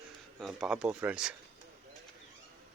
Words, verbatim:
பார்ப்போம் ஃப்ரெண்ட்ஸ்.